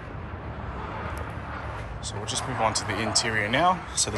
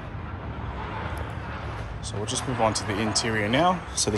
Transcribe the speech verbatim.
So we'll just move on to the interior now. So the